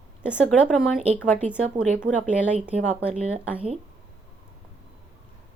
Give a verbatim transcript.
तर सगळं प्रमाण एक वाटीचं पुरेपूर आपल्याला इथे वापरलेलं आहे.